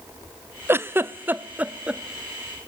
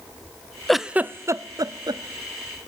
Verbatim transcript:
(no speech)